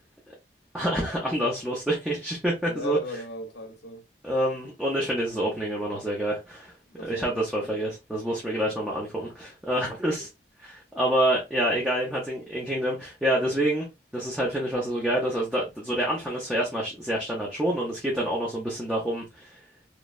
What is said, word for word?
anders lustig. Ja, So. ja, total so. Ähm, und ich finde dieses Opening immer noch sehr geil. Ich hatte das voll vergessen. Das muss ich mir gleich nochmal angucken. Äh, das, aber ja, egal, jedenfalls in, in Kingdom. Ja, deswegen, das ist halt, finde ich, was so geil ist. Also da, so der Anfang ist zuerst mal sehr Standard schon und es geht dann auch noch so ein bisschen darum,